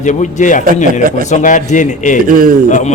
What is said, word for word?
Jebujje yatunyonyera ku nsonga ya D N A